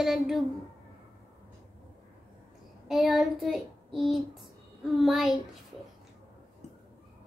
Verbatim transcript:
gonna do I want to eat my fish.